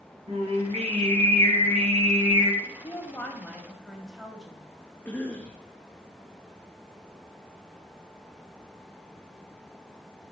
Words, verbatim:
Your wide minds are intelligent.